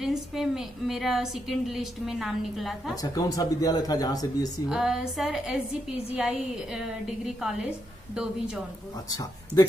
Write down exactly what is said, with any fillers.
Prince पे मे, मेरा second list में नाम निकला था। अच्छा, कौन सा विद्यालय था जहाँ से बीएससी हुआ? Sir S G P G आई डिग्री कॉलेज डोभी जौनपुर। अच्छा,